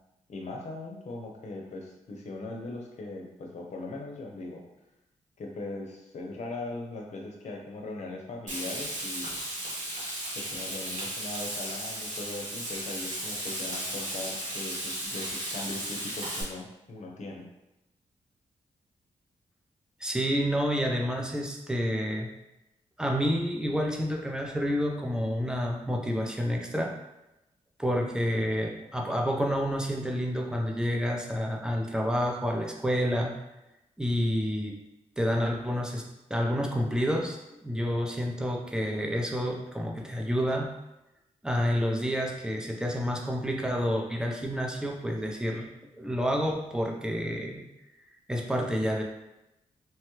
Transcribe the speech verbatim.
Y más aún, como que, pues, si uno es de los que, pues, o por lo menos yo digo, que pues es rara las veces que hay como reuniones familiares y pues nos reunimos una vez al año y todo eso, entonces ahí es como que se dan cuenta de, esos- de esos cambios físicos que uno, uno tiene. Sí, no, y además, este, a mí igual siento que me ha servido como una motivación extra, porque ¿a, a poco no uno siente lindo cuando llegas a- al trabajo, a la escuela y te dan algunos, es- algunos cumplidos? Yo siento que eso como que te ayuda a, en los días que se te hace más complicado ir al gimnasio, pues decir, lo hago porque es parte ya de